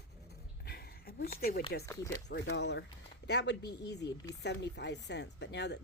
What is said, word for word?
I wish they would just keep it for a dollar. That would be easy. It'd be seventy-five cents. But now that